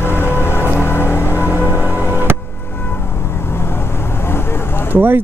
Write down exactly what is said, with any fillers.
तो भाई